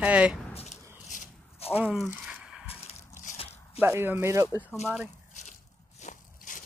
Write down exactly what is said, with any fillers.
Hey, um, about to go meet up with somebody.